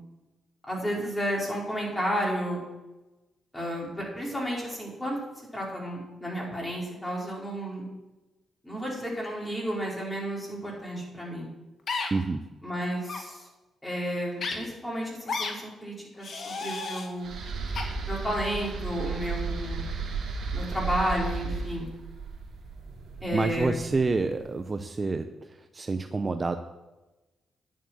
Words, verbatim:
Às vezes é só um comentário, hã, pri principalmente, assim, quando se trata da minha aparência e tals, eu não não vou dizer que eu não ligo, mas é menos importante pra mim. Uhum. Mas, eh, principalmente, assim, quando são críticas sobre o meu meu talento, o meu meu trabalho, enfim. Mas Eh você você se sente incomodado